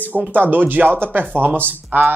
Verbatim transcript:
esse computador de alta performance, a